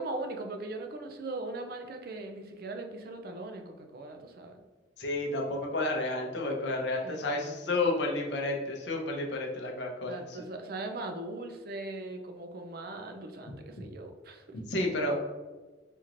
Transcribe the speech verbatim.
como único, porque yo no he conocido una marca que ni siquiera le pisa los talones a Coca-Cola, tú sabes. Sí, tampoco Cola Real, tú, Cola Real te sabe súper diferente, súper diferente la Coca-Cola, La- te sí. sa- sabe más dulce, como con más dulzante, qué sé yo. Sí, pero